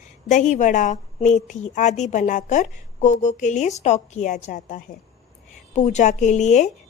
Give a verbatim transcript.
दही वड़ा, मेथी आदि बनाकर गोगो के लिए स्टॉक किया जाता है। पूजा के लिए